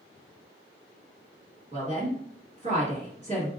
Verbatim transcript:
Well then, Friday, said